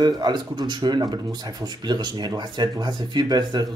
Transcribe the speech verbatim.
alles gut und schön, aber du musst halt vom Spielerischen her, du hast ja, du hast ja viel bessere